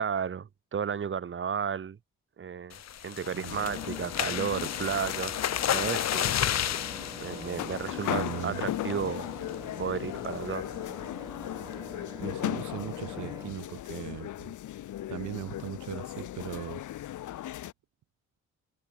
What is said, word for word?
Claro, todo el año carnaval, eh, gente carismática, calor, playa, la verdad es que me, me- me resulta atractivo poder ir para allá. No sé, no sé mucho ese destino porque también me gusta mucho Brasil, pero